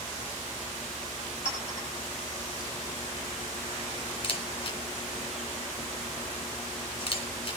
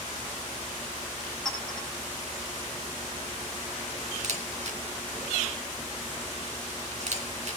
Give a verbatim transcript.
(no speech)